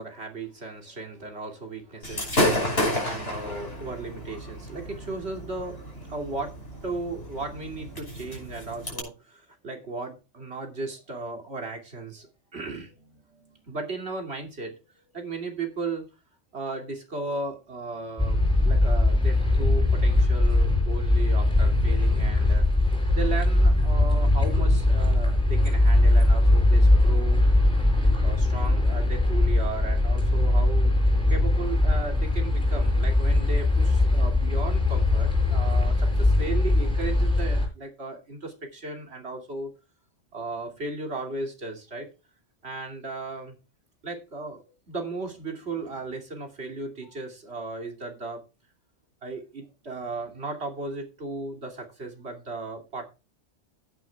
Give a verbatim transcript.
our habits and strength and also weaknesses and uh, our limitations. Like it shows us the uh, what to what we need to change, and also like what not just uh, our actions but in our mindset. Like many people uh, discover uh, like uh, their true potential only after failing, and uh, they learn uh, how much uh, they can handle, and also this prove uh, strong uh, they truly are, and also how capable uh, they can become. Like when they push uh, beyond comfort, uh, success rarely encourages the like uh, introspection, and also uh, failure always does, right? And um, like uh, the most beautiful uh, lesson of failure teaches uh, is that the I, it uh, not opposite to the success but the part